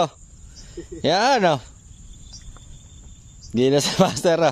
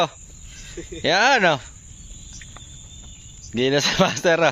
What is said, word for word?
Yan o. Gilas master o.